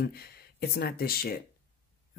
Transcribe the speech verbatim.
It's not this shit.